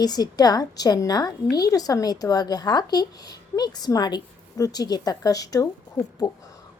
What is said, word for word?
ಬೇಯಿಸಿಟ್ಟ ಚೆನ್ನ ನೀರು ಸಮೇತವಾಗಿ ಹಾಕಿ ಮಿಕ್ಸ್ ಮಾಡಿ. ರುಚಿಗೆ ತಕ್ಕಷ್ಟು ಉಪ್ಪು.